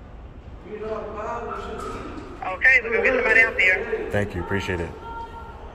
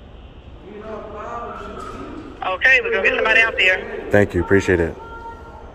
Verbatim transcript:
Okay, we're going to get somebody out there. Thank you. Appreciate it.